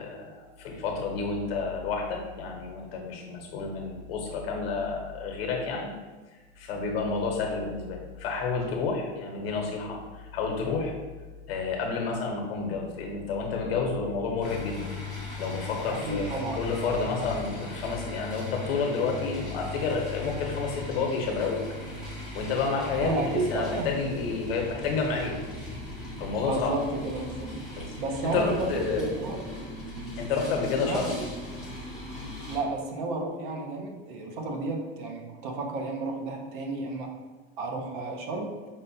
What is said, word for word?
في الفترة دي وأنت لوحدك يعني، وأنت مش مسؤول من أسرة كاملة غيرك يعني، فبيبقى الموضوع سهل بالنسبة لك. فحاول تروح، يعني دي نصيحة، حاول تروح آه، قبل مثلا ما تكون متجوز، لأن أنت وأنت متجوز هو الموضوع مرهق جدا. لو بفكر في كل فرد مثلا خمس سنين، يعني لو أنت بطولك دلوقتي أفتكر ممكن خمس ست بواقي يشبعوك، وأنت بقى معاك عيال لسه محتاج محتاج جمعية، فالموضوع صعب. بس أنت رحت أنت رحت قبل كده شرم؟ لا بس ناوي اروح يعني جامد الفترة ديت، يعني كنت افكر يا اما اروح دهب تاني يا اما اروح شرم.